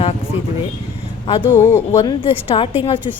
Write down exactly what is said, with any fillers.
ಹಾಕ್ಸಿದ್ವಿ. ಅದು ಒಂದು ಸ್ಟಾರ್ಟಿಂಗಲ್ಲಿ ಚುಚ್ಚಿ